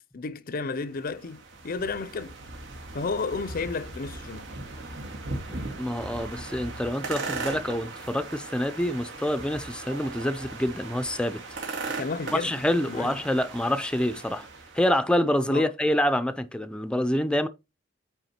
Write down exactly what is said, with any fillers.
في دكه ريال مدريد دلوقتي يقدر يعمل كده، فهو قوم سايب لك فينيسيوس جونيور. ما هو اه بس انت لو انت واخد بالك او انت اتفرجت السنه دي مستوى فينيسيوس السنه دي متذبذب جدا، ما هو الثابت كان واخد ماتش كده حلو و10 لا ما اعرفش ليه بصراحه. هي العقليه البرازيليه في اي لاعب عامه كده، البرازيليين دايما